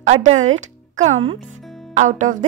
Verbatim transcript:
adult comes out of the